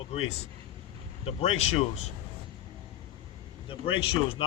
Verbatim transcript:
Grease. The brake shoes. The brake shoes.